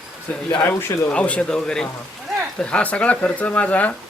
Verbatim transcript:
औषधं औषधं वगैरे. तर हा सगळा खर्च माझा